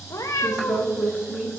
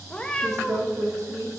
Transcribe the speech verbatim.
She spoke with sweet